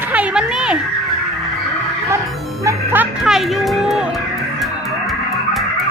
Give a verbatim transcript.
ไข่มันนี่มันมันฟักไข่อยู่